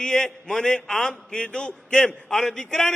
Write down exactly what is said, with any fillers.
મને આમ કીધું કેમ? અને દીકરાને